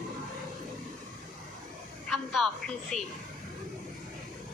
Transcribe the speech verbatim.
คำตอบคือสิบ